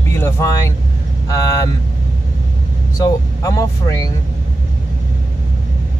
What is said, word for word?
be Levine. Um, so I'm offering